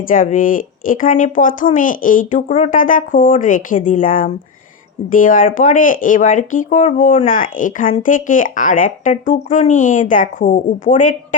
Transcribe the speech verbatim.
যাবে। এখানে প্রথমে এই টুকরোটা দেখো রেখে দিলাম। দেওয়ার পরে এবার কি করব না, এখান থেকে আর একটা টুকরো নিয়ে দেখো উপরেরটা